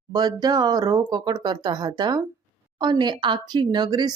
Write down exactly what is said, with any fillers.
બધા રો કકડ કરતા હતા અને આખી નગરી